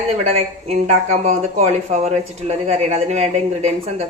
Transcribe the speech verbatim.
ഇവിടെ ഉണ്ടാക്കാൻ പോകുന്നത് കോളിഫ്ലവർ വെച്ചിട്ടുള്ള ഒരു കറിയാണ്. അതിന് വേണ്ട ഇൻഗ്രീഡിയൻസ് എന്താ